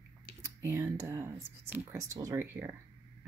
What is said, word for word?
And uh, let's put some crystals right here.